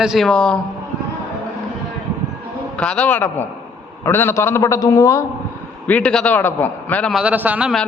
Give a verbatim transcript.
என்ன செய்வோம்? கதவை அடைப்போம். அப்படி தானே? திறந்து போட்டால் தூங்குவோம். வீட்டு கதவை அடைப்போம். மேலே மதரசானா மேலே